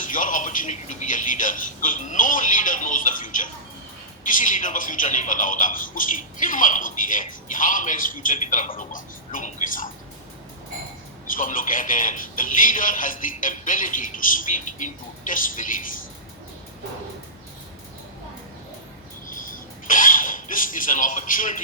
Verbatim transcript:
your opportunity to be a leader, because no leader knows the future. किसी leader को future नहीं पता होता, उसकी हिम्मत होती है कि हाँ मैं इस फ्यूचर की तरफ बढ़ूंगा लोगों के साथ। इसको हम लोग कहते हैं the leader has the ability to speak into disbelief. This is an opportunity